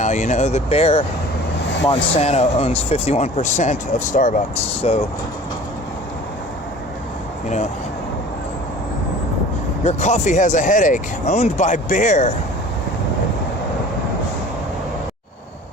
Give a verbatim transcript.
Now, you know, the bear Monsanto owns fifty-one percent of Starbucks, so, you know, your coffee has a headache, owned by Bear.